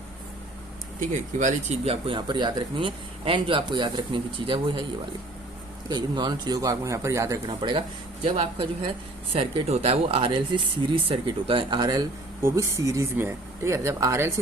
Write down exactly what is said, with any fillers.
ठीक है। ये वाली चीज भी आपको यहाँ पर याद रखनी है। एंड जो आपको याद रखने की चीज है वो है ये वाली, ठीक है। इन दोनों चीजों को आपको यहाँ पर याद रखना पड़ेगा। जब आपका जो है सर्किट होता है वो आरएलसी सीरीज सर्किट होता है, आरएल वो भी सीरीज में है, ठीक है। जब आरएलसी